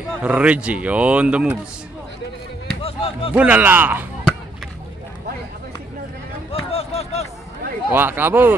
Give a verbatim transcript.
Reggie on the moves. Bunala. Wah, kabur.